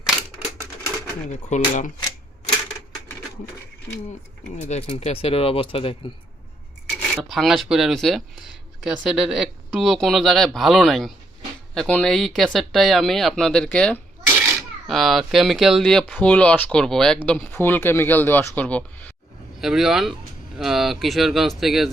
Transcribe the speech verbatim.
খুললাম, দেখেন ক্যাসেটের অবস্থা দেখেন, ফাঙ্গাস পড়ে রয়েছে, ক্যাসেটের একটুও কোনো জায়গায় ভালো নাই। এখন এই ক্যাসেটটাই আমি আপনাদেরকে কেমিক্যাল দিয়ে ফুল ওয়াশ করব, একদম ফুল কেমিক্যাল দিয়ে ওয়াশ করব। এভরিওয়ান, কিশোরগঞ্জ থেকে